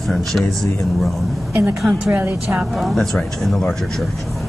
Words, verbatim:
Francesi in Rome. In the Cantarelli Chapel. That's right, in the larger church.